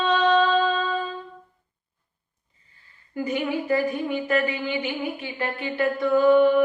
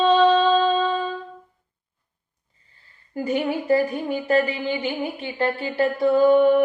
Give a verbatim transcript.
ధిమిత ధిమిత దిమి దిమి కిట కిటతో